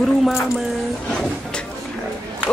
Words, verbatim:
Buru mama.